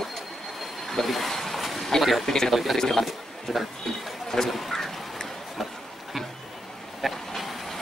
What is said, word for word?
Berarti ayo ya, ini saya tahu kita sering banget. Sudah.